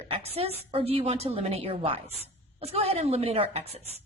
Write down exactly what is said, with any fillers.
X's or do you want to eliminate your Y's? Let's go ahead and eliminate our X's.